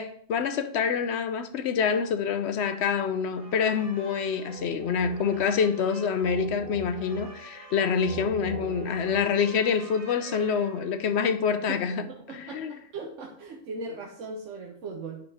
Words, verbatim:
van a aceptarlo nada más porque ya nosotros, o sea, cada uno, pero es muy así, una, como casi en toda Sudamérica, me imagino, la religión es un, la religión y el fútbol son lo, lo que más importa acá. Tiene razón sobre el fútbol.